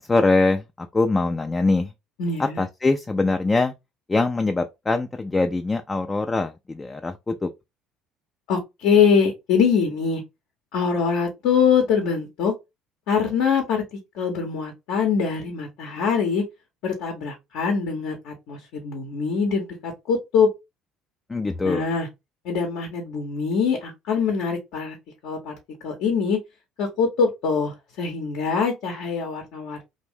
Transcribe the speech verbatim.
Sore, aku mau nanya nih, apa Iya. sih sebenarnya yang menyebabkan terjadinya aurora di daerah kutub? Oke, jadi gini, aurora tuh terbentuk karena partikel bermuatan dari matahari bertabrakan dengan atmosfer bumi di dekat kutub. Hmm, gitu. Nah, medan magnet bumi akan menarik partikel-partikel ini ke kutub tuh, sehingga cahaya warna-warni